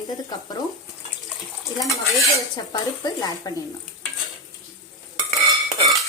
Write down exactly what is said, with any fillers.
வெந்ததுக்கப்புறம் இதெல்லாம் நம்ம வேக வச்ச பருப்பு இதில் ஆட் பண்ணிடணும்.